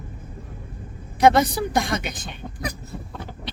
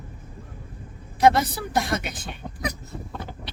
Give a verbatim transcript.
Tebessüm daha qəşəngdir.